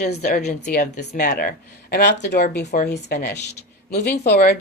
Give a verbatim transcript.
the urgency of this matter. I'm out the door before he's finished. Moving forward,